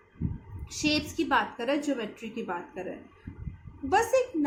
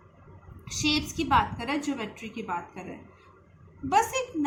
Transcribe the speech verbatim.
Shapes की बात कर रहा है, ज्योमेट्री की बात कर रहा है। बस एक